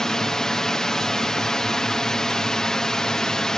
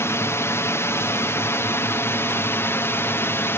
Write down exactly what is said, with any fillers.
(no speech)